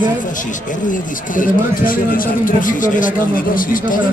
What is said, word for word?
Cifosis, hernia discal, contusiones, artrosis, espondilitis,